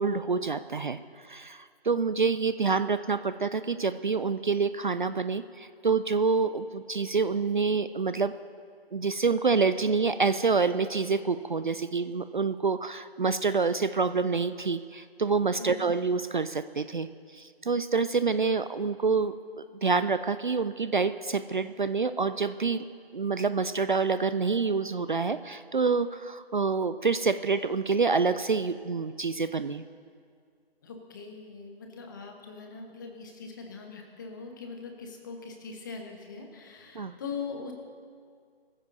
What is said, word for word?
Hold हो जाता है। तो मुझे ये ध्यान रखना पड़ता था कि जब भी उनके लिए खाना बने तो जो चीज़ें उनने मतलब जिससे उनको एलर्जी नहीं है ऐसे ऑयल में चीज़ें कुक हों, जैसे कि म उनको मस्टर्ड ऑयल से प्रॉब्लम नहीं थी, तो वो मस्टर्ड ऑयल यूज़ कर सकते थे। तो इस तरह से मैंने उनको ध्यान रखा कि उनकी डाइट सेपरेट बने, और जब भी मतलब मस्टर्ड ऑयल अगर नहीं यूज़ हो रहा है तो अ, फिर सेपरेट उनके लिए अलग से यू उम, चीज़ें बने। ओके, मतलब आप जो है ना मतलब इस चीज़ का ध्यान रखते हो कि मतलब किसको किस चीज़ से एलर्जी है। हाँ। तो